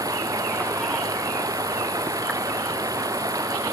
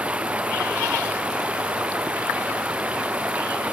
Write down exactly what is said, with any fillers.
(no speech)